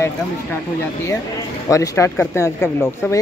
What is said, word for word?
एकदम स्टार्ट हो जाती है और स्टार्ट करते हैं आज का व्लॉग। सब